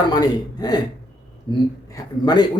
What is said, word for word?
মানে হ্যাঁ মানে